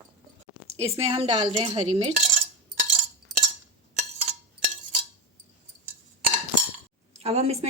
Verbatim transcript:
इसमें हम डाल रहे हैं हरी मिर्च। अब हम इसमें